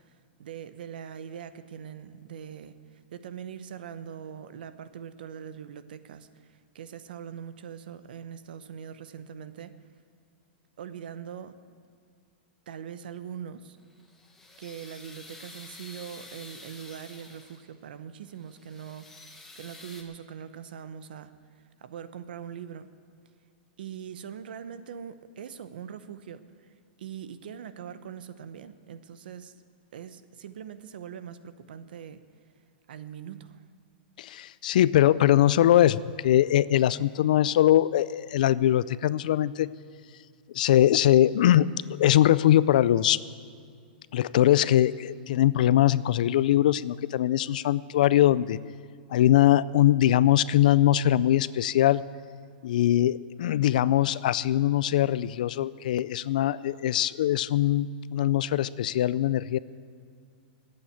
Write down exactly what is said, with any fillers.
de, de la idea que tienen de, de también ir cerrando la parte virtual de las bibliotecas, que se está hablando mucho de eso en Estados Unidos recientemente, olvidando tal vez algunos que las bibliotecas han sido el, el lugar y el refugio para muchísimos que no, que no tuvimos o que no alcanzábamos a, a poder comprar un libro. Y son realmente un, eso, un refugio. Y, y quieren acabar con eso también. Entonces, es, simplemente se vuelve más preocupante al minuto. Sí, pero, pero no solo eso, que el asunto no es solo, eh, las bibliotecas no solamente se, se, es un refugio para los lectores que tienen problemas en conseguir los libros, sino que también es un santuario donde hay una, un, digamos que una atmósfera muy especial y digamos, así uno no sea religioso, que es una, es, es un, una atmósfera especial, una energía